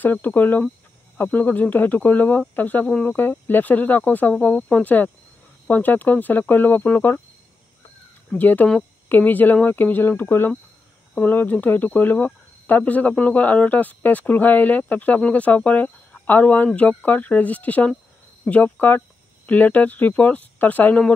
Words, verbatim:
select কৰি ল'ম আপোনালোকৰ যোনটো হেতু কৰি ল'ব তাৰপিছত আপোনালোকে লেফট সাইডত আকৌ চাব পাব পঞ্চায়ত পঞ্চায়তখন সিলেক্ট কৰি ল'ব আপোনালোকৰ যেহেতু মোক কেমি জেলং হয় কেমি জেলংটো কৰি ল'ম আপোনালোকৰ যোনটো হেতু কৰি ল'ব তাৰপিছত আপোনালোকৰ আৰু এটা পেজ খোল খাই আহিলে তাৰপিছত আপোনালোকে চাব পাৰে R one job card registration job card related reports তাৰ চাৰি নম্বৰ